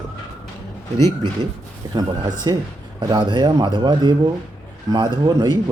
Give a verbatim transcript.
ঋগ্বেদে এখানে বলা আছে রাধায়া মাধবা দেব মাধব নৈ